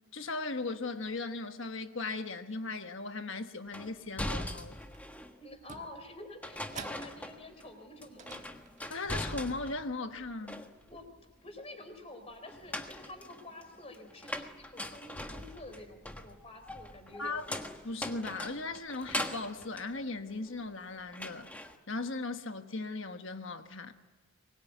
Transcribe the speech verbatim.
就稍微如果说能遇到那种稍微乖一点的、听话一点的，我还蛮喜欢那个仙龙。嗯哦，是那边丑萌丑萌。啊，他丑吗？我觉得很好看啊。我不是那种丑吧，但是他那个花色有是那种棕色的那种那种花色的。啊，不是吧？而且他是那种海豹色，然后他眼睛是那种蓝蓝的，然后是那种小尖脸，我觉得很好看。